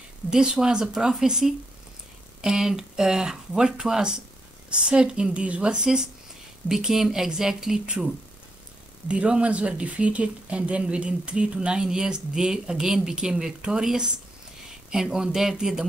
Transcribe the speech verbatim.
This was a prophecy, and uh, what was said in these verses became exactly true. The Romans were defeated, and then within three to nine years they again became victorious, and on that day the